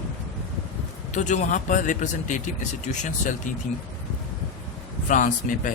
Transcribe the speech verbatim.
तो जो वहाँ पर रिप्रेजेंटेटिव इंस्टीट्यूशंस चलती थी फ्रांस में